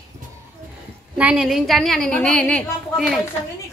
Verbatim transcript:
Nah, nih lincahnya nih nih nih nih.